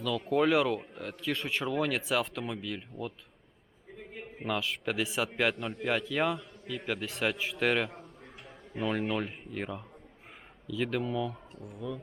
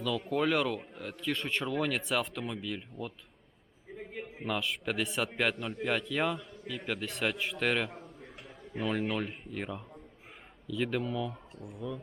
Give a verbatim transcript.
Знову кольору. Ті, що червоні, це автомобіль. От наш п'ятдесят п'ять нуль п'ять я і п'ятдесят чотири нуль нуль Іра. Їдемо в